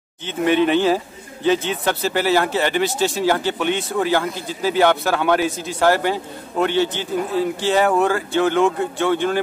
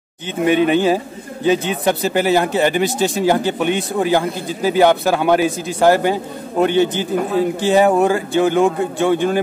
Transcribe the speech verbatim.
जीत मेरी नहीं है, ये जीत सबसे पहले यहाँ के एडमिनिस्ट्रेशन, यहाँ के पुलिस और यहाँ की जितने भी अफसर हमारे एसीटी साहब हैं, और ये जीत इन, इनकी है। और जो लोग जो जिन्होंने